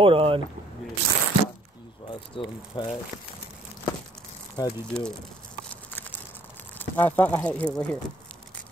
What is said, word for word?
Hold on. Yeah, these while it's still in the pack. How'd you do it? I thought I had it here, right here.